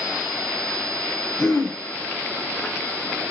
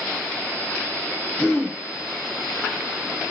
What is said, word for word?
(no speech)